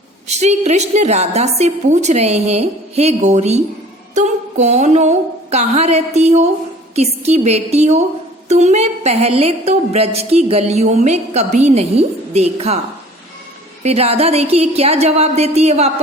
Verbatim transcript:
श्री कृष्ण राधा से पूछ रहे हैं, हे गौरी, तुम कौन हो, कहाँ रहती हो, किसकी बेटी हो? तुम्हें पहले तो ब्रज की गलियों में कभी नहीं देखा। फिर राधा देखिए क्या जवाब देती है वापस।